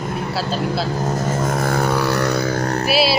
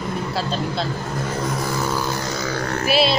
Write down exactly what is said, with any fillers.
Me encanta, me encanta. Pero